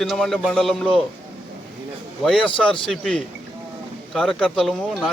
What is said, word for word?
చిన్నమండ మండలంలో వైఎస్ఆర్సీపీ కార్యకర్తలము